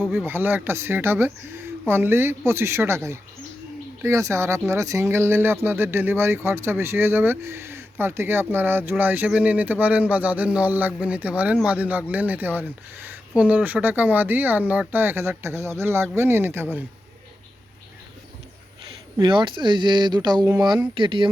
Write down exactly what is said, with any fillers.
খুবই ভালো একটা সেট হবে অনলি পঁচিশশো টাকায়, ঠিক আছে। আর আপনারা সিঙ্গেল নিলে আপনাদের ডেলিভারি খরচা বেশি হয়ে যাবে, তার থেকে আপনারা জোড়া হিসেবে নিয়ে নিতে পারেন, বা যাদের নল লাগবে নিতে পারেন, মাদি লাগলে নিতে পারেন। পনেরোশো টাকা মাদি আর নটটা এক হাজার টাকা, যাদের লাগবে নিয়ে নিতে পারেন। ভিউয়ার্স, এই যে দুটো ওমান কেটিএম